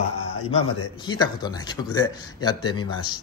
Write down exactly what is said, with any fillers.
今まで弾いたことない曲でやってみました。